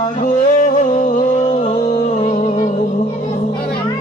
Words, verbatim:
গো